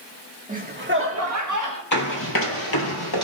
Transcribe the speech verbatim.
(no speech)